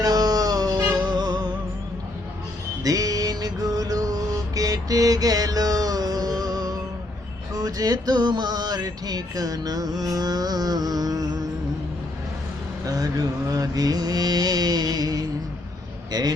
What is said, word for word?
দিনগুলো কেটে গেল খুঁজে তোমার ঠিকানা, আরো আগে